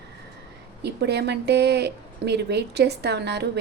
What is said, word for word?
ఇప్పుడు ఏమంటే మీరు వెయిట్ చేస్తూ ఉన్నారు.